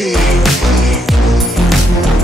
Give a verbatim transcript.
(no speech)